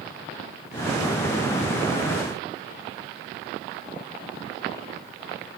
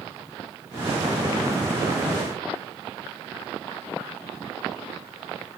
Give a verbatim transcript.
(no speech)